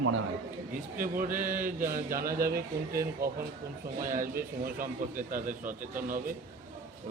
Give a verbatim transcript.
মনে হয় ডিসপ্লে বোর্ডে জানা যাবে কোন ট্রেন কখন কোন সময় আসবে, সময় সম্পর্কে তাদের সচেতন হবে।